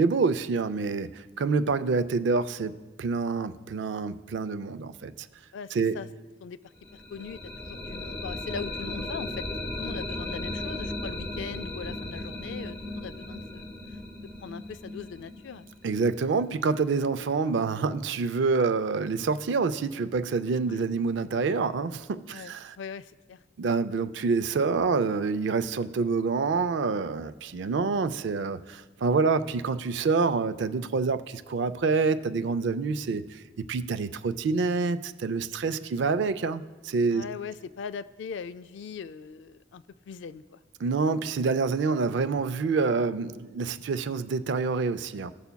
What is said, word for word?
C'est beau aussi, hein, mais comme le parc de la Tête d'Or, c'est plein, plein, plein de monde, en fait. Voilà, c'est ça, ce C'est sont des parcs hyper connus et tu as toujours du monde. Bah, c'est là où tout le monde va, en fait. Tout le monde a besoin de la même chose, je crois, le week-end ou à la fin de la journée, heu, tout le monde a besoin de se de prendre un peu sa dose de nature. Exactement, puis quand tu as des enfants, ben, tu veux, heu, les sortir aussi, tu veux pas que ça devienne des animaux d'intérieur, hein. Ouais, ouais, ouais, c'est clair. Dan donc tu les sors, heu, ils restent sur le toboggan, heu, puis, heu, non, c'est, heu, enfin voilà, puis quand tu sors, heu, tu as deux-trois arbres qui se courent après, tu as des grandes avenues, c'est et puis tu as les trottinettes, tu as le stress qui va avec, hein. C'est Ouais, ouais, c'est pas adapté à une vie, heu, un peu plus zen, quoi. Non, puis ces dernières années, on a vraiment vu, hem, la situation se détériorer aussi, hein.